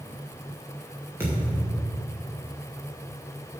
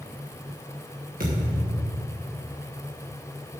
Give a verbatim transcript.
(no speech)